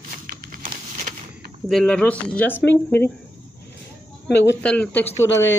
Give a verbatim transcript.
del arroz jasmine. Miren, me gusta la textura de